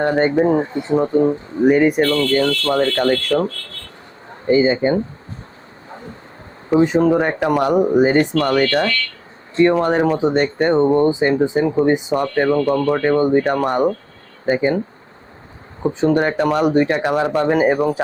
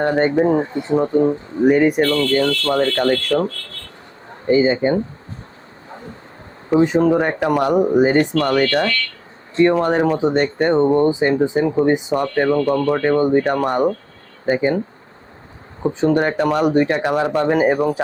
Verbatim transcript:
আপনারা দেখবেন কিছু নতুন লেডিস এবং জেন্টস মালের কালেকশন। এই দেখেন খুবই সুন্দর একটা মাল, লেডিস মাল। এটা প্রিয় মালের মতো দেখতে, হুবহু সেম টু সেম, খুবই সফট এবং কমফোর্টেবল দুইটা মাল। দেখেন খুব সুন্দর একটা মাল, দুইটা কালার পাবেন এবং